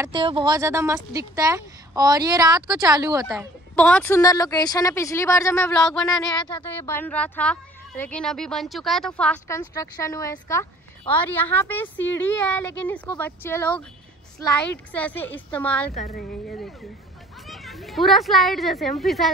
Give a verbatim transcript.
करते हुए बहुत ज़्यादा मस्त दिखता है और ये रात को चालू होता है। बहुत सुंदर लोकेशन है। पिछली बार जब मैं व्लॉग बनाने आया था तो ये बन रहा था, लेकिन अभी बन चुका है, तो फास्ट कंस्ट्रक्शन हुआ है इसका। और यहाँ पे सीढ़ी है, लेकिन इसको बच्चे लोग स्लाइड से ऐसे इस्तेमाल कर रहे हैं। ये देखिए पूरा स्लाइड जैसे हम फिसल